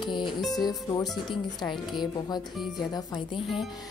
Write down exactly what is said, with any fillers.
कि इस floor seating style के बहुत ही ज़्यादा फ़ायदे हैं।